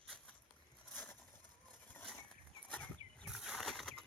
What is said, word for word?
(no speech)